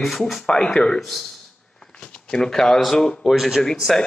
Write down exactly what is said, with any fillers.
Foo Fighters, que no caso, hoje é dia vinte e sete,